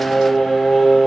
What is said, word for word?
(no speech)